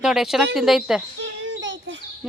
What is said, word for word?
ನೋಡಿ ಎಷ್ಟು ಚೆನ್ನಾಗಿ ತಿಂದೈತೆ